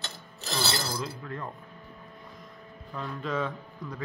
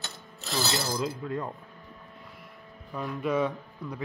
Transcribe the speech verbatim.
We'll get hold of it, put it up. And, uh, and the